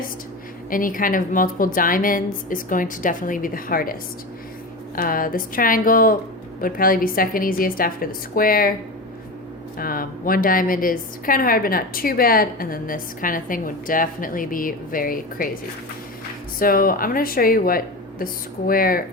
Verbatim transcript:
Any kind of multiple diamonds is going to definitely be the hardest. Uh, this triangle would probably be second easiest after the square. Um, one diamond is kind of hard, but not too bad. And then this kind of thing would definitely be very crazy. So I'm going to show you what the square